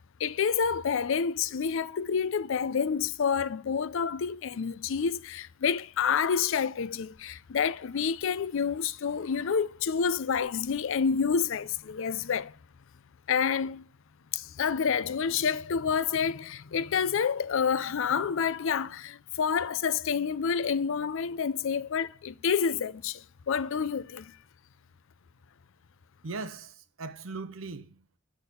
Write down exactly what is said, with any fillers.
It is a balance. We have to create a balance for both of the energies with our strategy, that we can use to, you know, choose wisely and use wisely as well. And a gradual shift towards it, it doesn't uh, harm, but yeah, for a sustainable environment and safe world, it is essential. What do you think? Yes, absolutely.